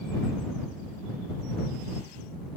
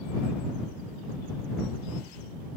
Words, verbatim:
(no speech)